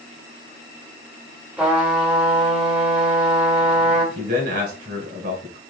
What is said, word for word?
He then asked her about the